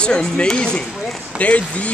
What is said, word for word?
These are amazing. They're the